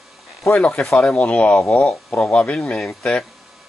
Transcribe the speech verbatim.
Quello che faremo nuovo probabilmente